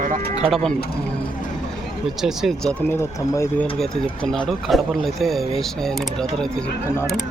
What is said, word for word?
కడపన్లు వచ్చేసి జత మీద తొంభై ఐదు వేలకి అయితే చెప్తున్నాడు. కడపన్లు అయితే వేసినాయని బ్రదర్ అయితే చెప్తున్నాడు.